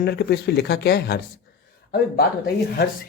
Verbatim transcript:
Calendar के page पे लिखा क्या है, हर्ष। अब एक बात बताइए, हर्ष